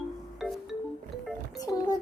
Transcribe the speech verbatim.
친구들